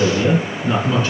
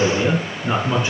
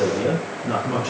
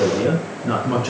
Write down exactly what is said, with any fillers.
Not much